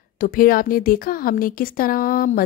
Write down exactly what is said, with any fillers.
तो फिर आपने देखा हमने किस तरह